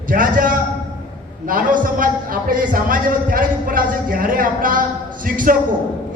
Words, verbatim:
જ્યાં જ્યાં નાનો સમાજ આપણે જે સામાજિક ત્યારે જ ઉપર આવશે જ્યારે આપણા શિક્ષકો